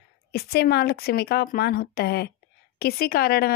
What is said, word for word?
इससे माँ लक्ष्मी का अपमान होता है। किसी कारण